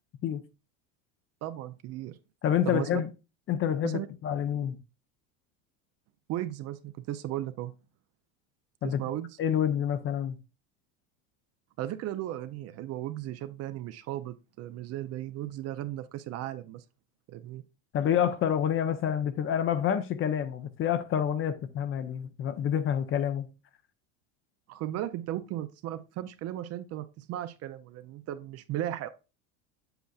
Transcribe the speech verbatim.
كتير. طبعا كتير. طب انت طب مثلا بتحب انت بتحب مثلا تسمع لمين؟ ويجز مثلا، كنت لسه بقول لك اهو. طب تسمع بتحب ايه ويجز؟ الويجز مثلا؟ على فكرة له أغاني حلوة، ويجز شاب يعني مش هابط، مش زي الباقيين. ويجز ده غنى في كأس العالم مثلا، فاهمني؟ طب ايه اكتر اغنيه مثلا بتبقى، انا ما بفهمش كلامه، بس ايه اكتر اغنيه بتفهمها ليه، بتفهم كلامه؟ خد بالك انت ممكن ما بتسمع ما تفهمش كلامه عشان انت ما بتسمعش كلامه، لان انت مش ملاحق.